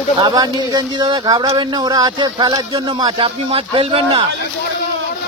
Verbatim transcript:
আবার নীলগঞ্জি দাদা ঘাবড়াবেন না, ওরা আছে ফেলার জন্য মাছ, আপনি মাছ ফেলবেন না।